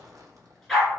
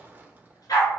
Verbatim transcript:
(no speech)